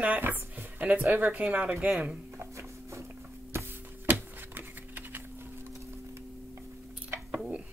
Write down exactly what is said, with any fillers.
nuts, and it's over came out again. Ooh.